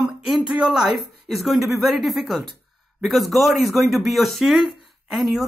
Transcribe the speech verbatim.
into your life is going to be very difficult, because God is going to be your shield and your